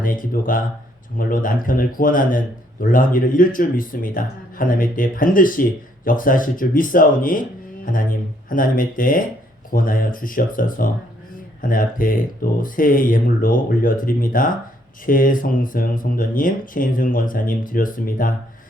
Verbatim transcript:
내 기도가 정말로 남편을 구원하는 놀라운 일을 이룰 줄 믿습니다. 하나님의 때에 반드시 역사하실 줄 믿사오니 하나님, 하나님의 때에 구원하여 주시옵소서. 하나님 앞에 또 새 예물로 올려드립니다. 최성승 성도님, 최인승 권사님 드렸습니다.